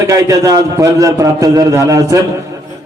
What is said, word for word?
काही त्याचा आज फल जर प्राप्त जर झाला असेल